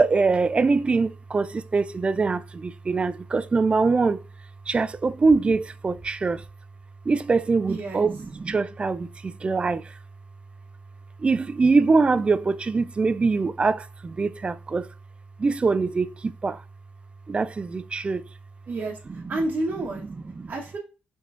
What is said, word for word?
uh, anything consistency doesn't have to be finance, because number one, she has opened gates for trust. This person would Yes. always trust her with his life. If you even have the opportunity, maybe you ask to date her, because this one is a keeper. That is the truth. Yes. And you know what? I feel